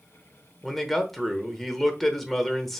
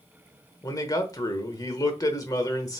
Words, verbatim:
When they got through, he looked at his mother and said,